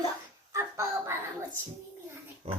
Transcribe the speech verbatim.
아빠가 말한 거 진님이 안 해. 어.